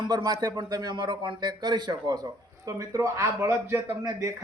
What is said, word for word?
Number માથે પણ તમે અમારો કોન્ટેક્ટ કરી શકો છો। તો મિત્રો, આ બળદ જે તમને દેખાય